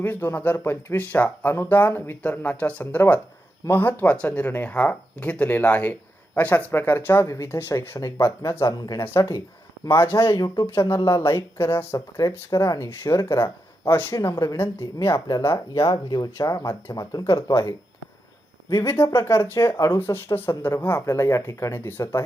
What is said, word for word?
चोवीस दोन हजार पंचवीसच्या अनुदान वितरणाच्या संदर्भात महत्त्वाचा निर्णय हा घेतलेला आहे। अशाच प्रकारच्या विविध शैक्षणिक बातम्या जाणून घेण्यासाठी माझ्या या यूट्यूब चॅनलला लाईक करा, सबस्क्राईब करा आणि शेअर करा अशी नम्र विनंती मी आपल्याला या व्हिडिओच्या माध्यमातून करतो आहे। विविध प्रकारचे अडुसष्ट संदर्भ आपल्याला या ठिकाणी दिसत आहेत।